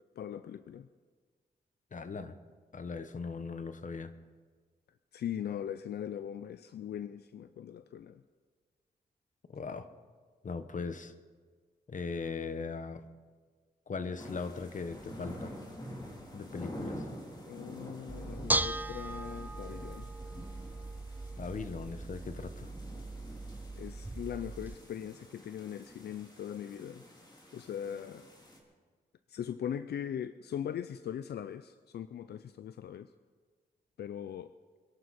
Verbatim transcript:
para la película. Ala, ala, eso no, no lo sabía. Sí, no, la escena de la bomba es buenísima cuando la truenan. Wow. No, pues, eh, ¿cuál es la otra que te falta de películas? Babylon, ¿esta de qué trata? Es la mejor experiencia que he tenido en el cine en toda mi vida. O sea, se supone que son varias historias a la vez, son como tres historias a la vez, pero